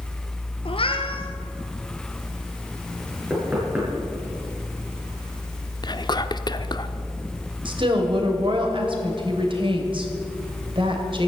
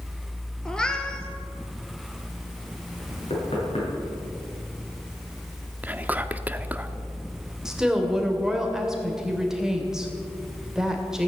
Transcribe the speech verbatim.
Canny crack, canny crack. Still, what a royal expert he retains. That James